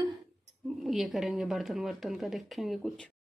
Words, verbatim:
ये करेंगे, बर्तन वर्तन का देखेंगे कुछ।